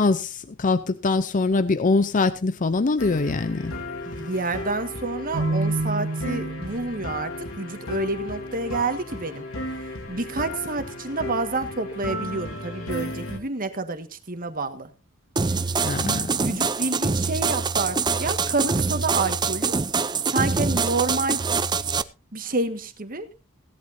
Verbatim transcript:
Az kalktıktan sonra bir on saatini falan alıyor yani. Bir yerden sonra on saati bulmuyor artık. Vücut öyle bir noktaya geldi ki benim. Birkaç saat içinde bazen toplayabiliyorum. Tabii bir önceki gün ne kadar içtiğime bağlı. Vücut bildiğin şey yaptı artık ya. Kanıksa da alkolü sanki normal bir şeymiş gibi